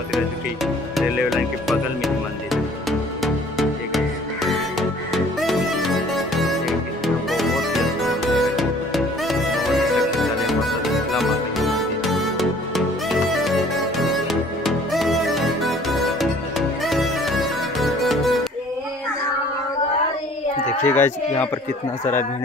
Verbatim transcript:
जो कि railway line के बगल में ही मंदिर है। ठीक है, बहुत देखिए गाइस यहाँ पर कितना सारा भीड़